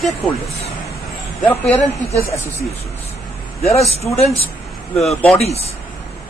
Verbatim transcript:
stakeholders. There are parent-teachers associations. There are students' uh, bodies.